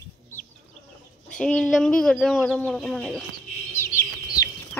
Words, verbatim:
लंबी कर रहे हैं, मोटा मोटा कमाने का।